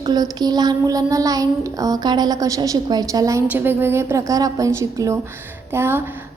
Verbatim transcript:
शिकलोत की लहान मुलांना लाईन काढायला कशा शिकवायच्या, लाईनचे वेगवेगळे प्रकार आपण शिकलो. त्या